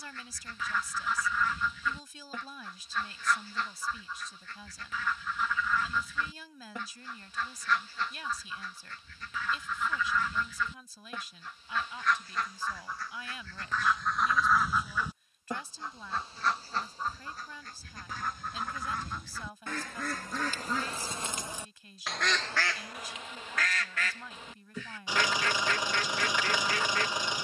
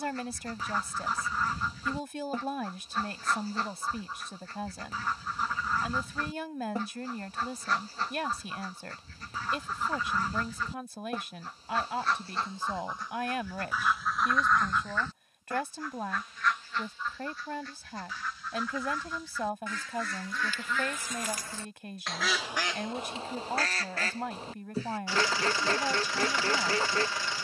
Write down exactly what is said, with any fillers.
our Minister of Justice, he will feel obliged to make some little speech to the cousin. And the three young men drew near to listen. Yes, he answered, if fortune brings consolation, I ought to be consoled. I am rich. He was punctual, dressed in black, with crape round his hat, and presented himself at his cousin's with a face made up for the occasion, and which he could alter as might be required.